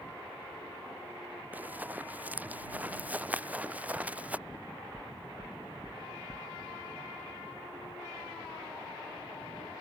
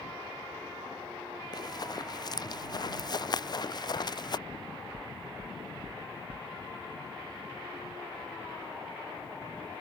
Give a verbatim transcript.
(no speech)